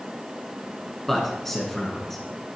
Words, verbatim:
"But," said Franz,